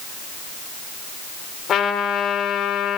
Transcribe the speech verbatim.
(no speech)